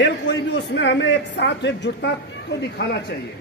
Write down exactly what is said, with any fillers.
खेल कोई भी उसमें हमें एक साथ एकजुटता को दिखाना चाहिए।